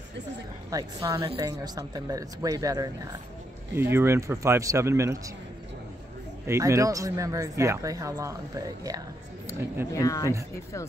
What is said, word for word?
like sauna thing or something, but it's way better than that. You were in for five, seven minutes? Eight I minutes? I don't remember exactly yeah. how long, but yeah. And, and, yeah, and, and, it feels